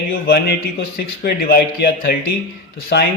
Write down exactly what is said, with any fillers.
one eighty को six पे divide किया थर्टी, तो साइन